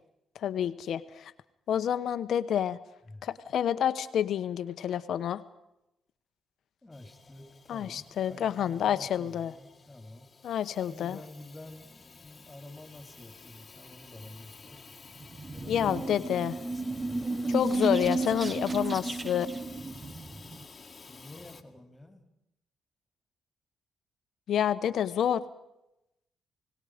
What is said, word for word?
Tabii ki. O zaman dede, ka- evet aç dediğin gibi telefonu. Açtık. Tamam. Açtık. Aha da açıldı. Tamam. Açıldı. Buradan arama nasıl yapıyorsun? Ya dede, çok zor ya, sen onu yapamazsın. Niye yapamam ya? Ya dede zor.